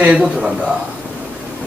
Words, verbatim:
에도 들어간다.